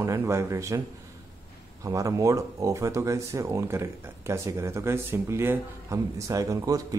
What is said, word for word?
On and vibration. हमारा mode of है तो गाइस से ऑन करे कैसे करें, तो गाइस सिंपली है हम इस आइकन को